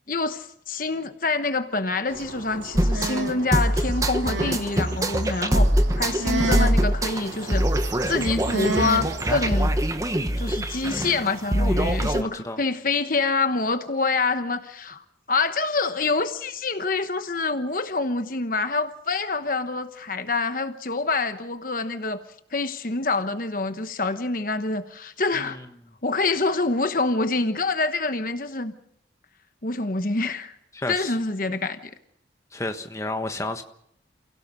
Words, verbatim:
又新在那个本来的基础上，其实新增加了天空和地理两个部分，然后还新增了那个可以就是自己组装各种就是机械嘛，相当于什么可以飞天啊、摩托呀什么啊，就是游戏性可以说是无穷无尽吧。还有非常非常多的彩蛋，还有九百多个那个可以寻找的那种就是小精灵啊，真的真的，我可以说是无穷无尽。你根本在这个里面就是。无穷无尽，真实世界的感觉。确实，你让我想起